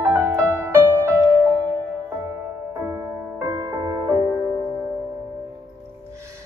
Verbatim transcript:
(no speech)